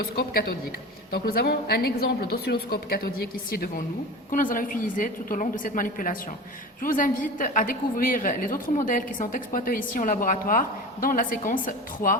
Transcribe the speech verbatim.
Oscilloscope cathodique. Donc nous avons un exemple d'oscilloscope cathodique ici devant nous que nous allons utiliser tout au long de cette manipulation. Je vous invite à découvrir les autres modèles qui sont exploités ici en laboratoire dans la séquence trois.